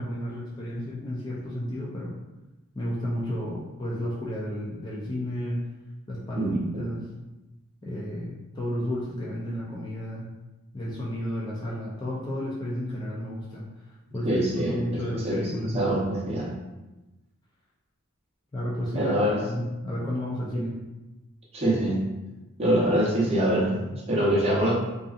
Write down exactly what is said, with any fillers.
arruinar la experiencia en cierto sentido, pero me gusta mucho pues la oscuridad del, del cine, las Mm. palomitas, eh, todos los dulces que venden, la comida, el sonido de la sala, todo, toda la experiencia en general me gusta. Por eso Sí, disfruto sí, mucho es de un las servicio, un películas. sabor especial. Claro, pues sí, a Pero a ver, ver, a ver cuándo vamos al cine. sí, sí. Yo la verdad es que sí, a ver, espero que sea pronto.